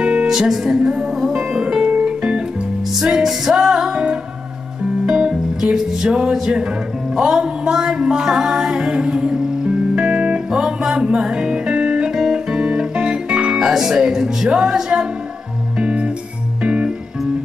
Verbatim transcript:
Just an old sweet song keeps Georgia on my mind, on my mind. I say to Georgia,